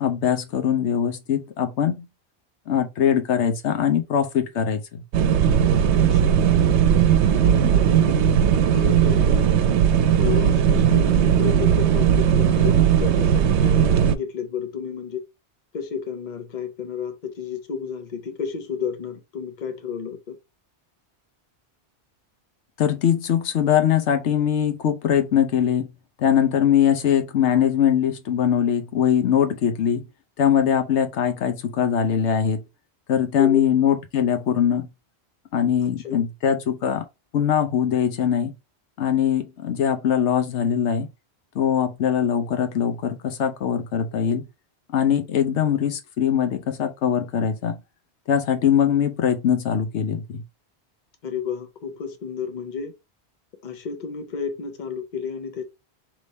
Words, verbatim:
अभ्यास करून व्यवस्थित आपण अ, ट्रेड करायचा आणि प्रॉफिट करायचं. घेतलेत बरं तुम्ही म्हणजे कसे करणार, काय करणार, आत्ताची जी चूक झाली ती कशी सुधारणार? तुम्ही काय ठरवलं होतं? तर ती चूक सुधारण्यासाठी मी खूप प्रयत्न केले. त्यानंतर मी अशी एक मॅनेजमेंट लिस्ट बनवली, एक वही नोट घेतली. त्यामध्ये आपल्या काय-काय चुका झालेल्या आहेत, तर त्या हो. मी नोट केल्या पूर्ण आणि अच्छा. त्या चुका पुन्हा होऊ द्यायच्या नाही आणि जे आपला लॉस झालेला आहे, तो आपल्याला लवकरात लवकर कसा कव्हर करता येईल आणि एकदम रिस्क फ्रीमध्ये कसा कव्हर करायचा, त्यासाठी मग मी प्रयत्न चालू केले ते. अरे वाह! खूपच सुंदर. म्हणजे असे तुम्ही प्रयत्न चालू केले आणि त्या